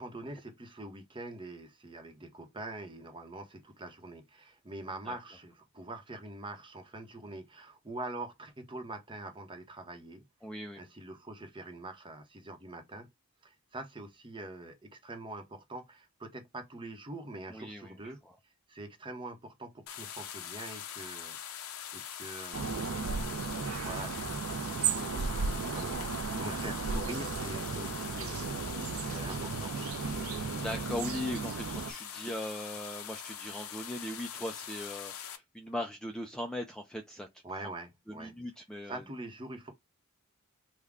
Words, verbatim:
Randonnée, c'est plus le week-end et c'est avec des copains et normalement c'est toute la journée. Mais ma D'accord. marche, f pouvoir faire une marche en fin de journée ou alors très tôt le matin avant d'aller travailler, Oui, oui. hein, s'il le faut, je vais faire une marche à six heures du matin. Ça, c'est aussi, heu, extrêmement important. Peut-être pas tous les jours, mais un jour Oui, sur oui, je deux. vois. C'est extrêmement important pour que je me sente bien et que, heu et que, heu, voilà, me faire sourire, c'est c'est aussi, heu, important. D'accord, oui, en fait, quand tu dis, heu, moi je te dis randonnée, mais oui, toi, c'est, heu, une marche de deux cents mètres en fait, ça te Ouais, prend ouais, deux ouais. minutes, mais, Ça, heu tous les jours, il faut